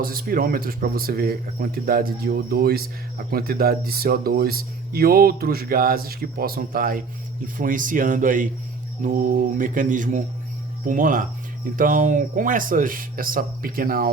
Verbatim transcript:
os espirômetros para você ver a quantidade de O dois, a quantidade de C O dois e outros gases que possam estar aí influenciando aí no mecanismo pulmonar. Então, com essas, essa pequena aula